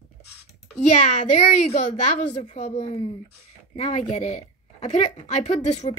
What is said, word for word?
Yeah, there you go. That was the problem. Now I get it. I put it. I put this repeat.